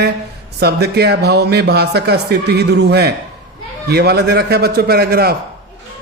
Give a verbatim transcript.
शब्द के अभाव में भाषा का अस्तित्व ही ध्रुव है। ये वाला दे रखा है बच्चों पैराग्राफ।